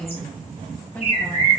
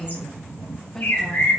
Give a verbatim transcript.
Bye.